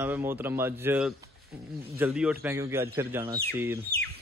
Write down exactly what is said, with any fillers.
मैं मोहतरम अज जल्दी उठ पाया क्योंकि अज फिर जाना सी